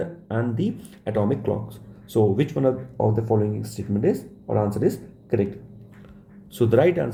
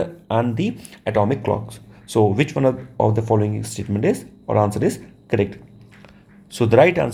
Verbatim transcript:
and the atomic clocks. So which one of, of the following statement is, or answer is correct? So the right answer